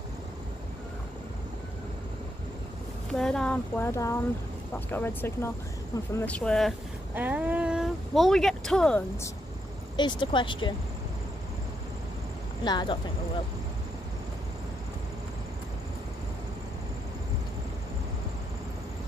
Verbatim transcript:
Where down? Where down? That's got a red signal. I'm from this way. Uh, will we get turns? Is the question. Nah, I don't think we will.